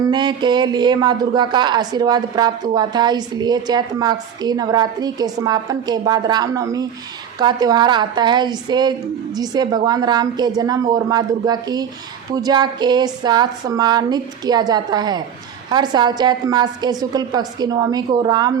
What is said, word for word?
करने के लिए माँ दुर्गा का आशीर्वाद प्राप्त हुआ था। इसलिए चैत्र मास की नवरात्रि के समापन के बाद रामनवमी का त्यौहार आता है, जिसे जिसे भगवान राम के जन्म और माँ दुर्गा की पूजा के साथ सम्मानित किया जाता है। हर साल चैत्र मास के शुक्ल पक्ष की नवमी को राम